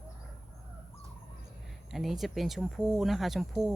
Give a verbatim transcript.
อันนี้จะเป็นชมพู่นะคะชมพู่